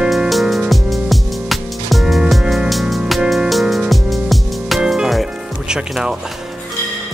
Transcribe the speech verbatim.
Alright, we're checking out